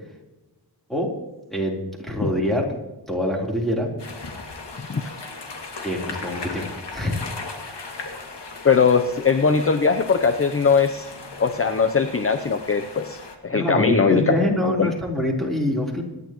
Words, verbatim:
o eh, rodear toda la cordillera y nos toma mucho tiempo. Pero es bonito el viaje porque a veces no es, o sea, no es el final, sino que pues es el no, camino. El, el viaje no, no es tan bonito y digamos que